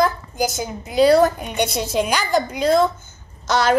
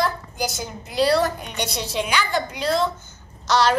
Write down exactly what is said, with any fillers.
This is blue, and this is another blue. Uh,